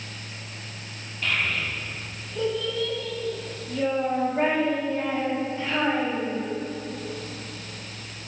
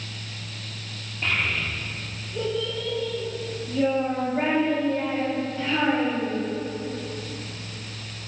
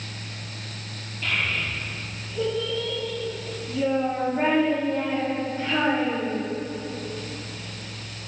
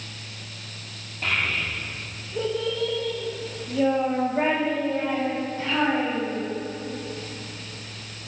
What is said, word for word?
You're running out of time.